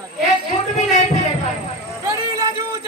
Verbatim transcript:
एक फुट भी नहीं फिरे पाए।